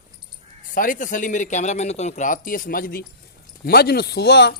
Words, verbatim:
ਸਾਰੀ ਤਸੱਲੀ ਮੇਰੇ ਕੈਮਰਾਮੈਨ ਨੇ ਤੁਹਾਨੂੰ ਕਰਾਤੀ ਇਸ ਮੱਝ ਦੀ। ਮੱਝ ਨੂੰ ਸੂਆ